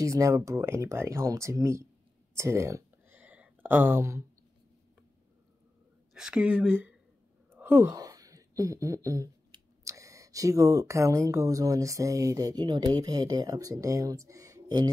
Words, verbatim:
She's never brought anybody home to meet to them. Um, excuse me. Whew. Mm-mm-mm. She go, Colleen goes on to say that, you know, they've had their ups and downs.